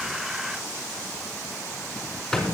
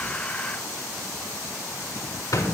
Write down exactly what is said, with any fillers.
(no speech)